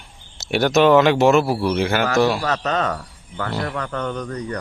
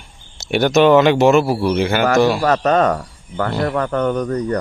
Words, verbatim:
এটা তো অনেক বড় পুকুর, এখানে তো পাতা বাঁশের পাতা হলো